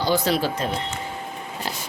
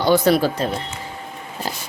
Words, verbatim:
অবস্থান করতে হবে।